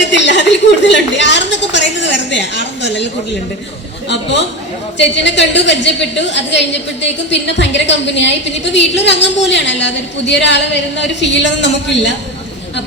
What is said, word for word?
അതിൽ കൂടുതലുണ്ട്. ആറെന്നൊക്കെ പറയുന്നത് വെറുതെയാ, ആറൊന്നും അല്ല, കൂടുതലുണ്ട്. അപ്പൊ ചേച്ചിനെ കണ്ടു, പരിചയപ്പെട്ടു. അത് കഴിഞ്ഞപ്പോഴത്തേക്കും പിന്നെ ഭയങ്കര കമ്പനിയായി. പിന്നെ ഇപ്പൊ വീട്ടിലൊരു അംഗം പോലെയാണ്, അല്ലാതെ ഒരു പുതിയൊരാളെ വരുന്ന ഒരു ഫീലൊന്നും നമുക്കില്ല.